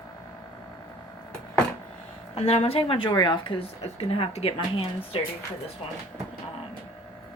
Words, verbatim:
And then I'm going to take my jewelry off because it's going to have to get my hands dirty for this one. Um,